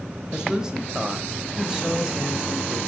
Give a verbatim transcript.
As Lucy thought, his soul answered